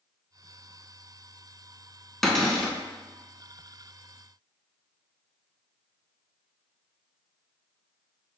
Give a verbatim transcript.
(no speech)